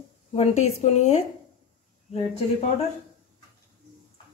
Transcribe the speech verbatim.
one teaspoon ही है red chilli powder,